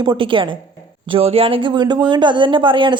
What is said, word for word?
പൊട്ടിക്കുകയാണ്. ജ്യോതിയാണെങ്കിൽ വീണ്ടും വീണ്ടും അത് തന്നെ പറയാണ്,